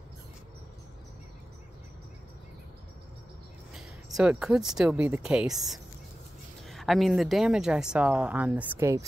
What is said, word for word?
So it could still be the case. I mean, the damage I saw on the scapes